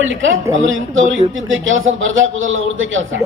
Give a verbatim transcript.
ಇಂಥವ್ರಿಗೆ ಇಂತಿದ್ದೇ ಕೆಲಸ ಬರ್ದಾಕೋದಲ್ಲ ಅವ್ರದ್ದೇ ಕೆಲಸ.